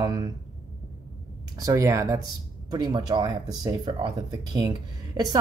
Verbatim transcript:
Um, so yeah, that's pretty much all I have to say for Arthur the King. It's not